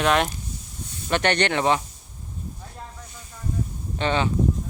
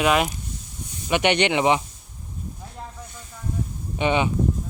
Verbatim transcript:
อะไรเราใจเย็นหรือเปล่าเออ